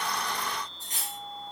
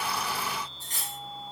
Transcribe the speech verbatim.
(no speech)